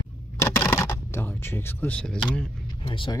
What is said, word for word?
Dollar Tree exclusive, isn't it? Alright, so I